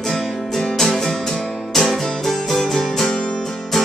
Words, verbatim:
(no speech)